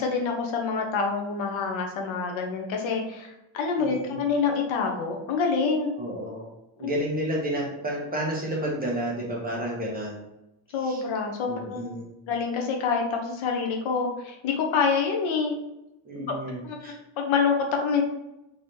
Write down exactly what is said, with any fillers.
Isa din ako sa mga taong humahanga sa mga ganyan kasi alam mo yun Mm. kaya nilang itago, ang galing. Oo, ang galing nila din na pa paano sila magdala 'di ba parang gano'n. Sobra, sobrang Mm. galing kasi kahit ako sa sarili ko, hindi ko kaya yun, eh. Mm. 'Pag malungkot ako min